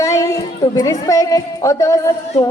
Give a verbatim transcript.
to be respect others to